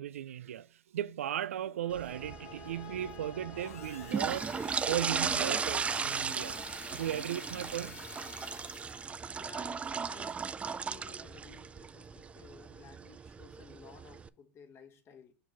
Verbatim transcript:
language in India. They part of our identity. If we forget them, we lost all human character in India. Do you agree with my point? Yes, definitely. So language shows a lot of their lifestyle.